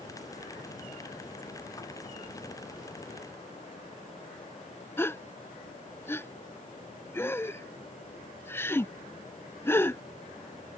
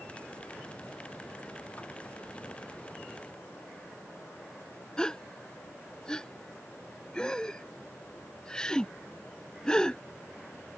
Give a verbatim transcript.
(no speech)